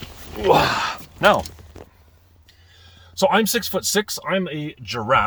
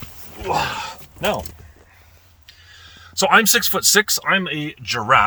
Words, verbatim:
Now, so I'm six foot six. I'm a giraffe.